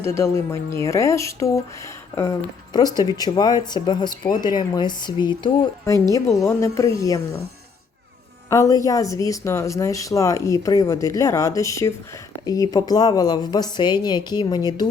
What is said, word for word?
Додали мені решту, просто відчувають себе господарями світу. Мені було неприємно. Але я, звісно, знайшла і приводи для радощів, і поплавала в басейні, який мені дуже